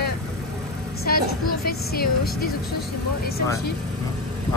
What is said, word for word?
Ça, du coup, en fait, c'est aussi des options seulement et ça ouais. aussi.